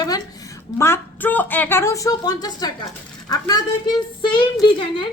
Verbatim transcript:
মাত্র এগারোশো পঞ্চাশ টাকা। আপনারা দেখেন সেম ডিজাইনের